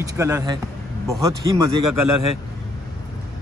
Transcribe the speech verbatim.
Peach colour है, बहुत ही मज़े का कलर है।